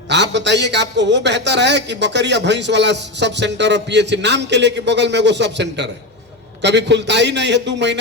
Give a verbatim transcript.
आप बताइए कि आपको वो बेहतर है कि बकरी या भैंस वाला सब सेंटर और पीएचसी नाम के लिए कि बगल में वो सब सेंटर है, कभी खुलता ही नहीं है, दो महीना